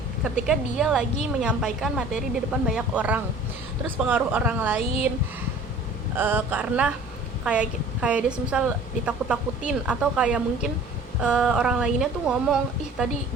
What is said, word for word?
ketika dia lagi menyampaikan materi di depan banyak orang, terus pengaruh orang lain uh, karena kayak kayak dia misal ditakut-takutin atau kayak mungkin uh, orang lainnya tuh ngomong, ih tadi